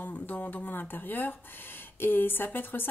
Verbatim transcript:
dans, dans mon intérieur. Et ça peut être ça.